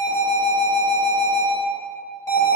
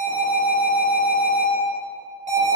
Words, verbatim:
(no speech)